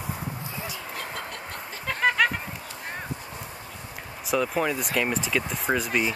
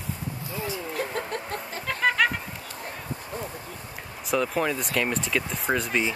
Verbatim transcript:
So the point of this game is to get the frisbee